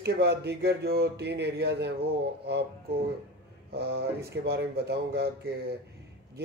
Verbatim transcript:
इसके बाद दीगर जो तीन एरियाज़ हैं वो आपको आ, इसके बारे में बताऊंगा कि